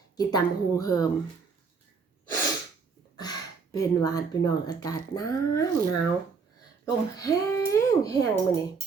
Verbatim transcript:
กินตำหูเฮิมเป็นหวานพี่น้องอากาศหนาวหนาวลมแห้งแห้งมานี่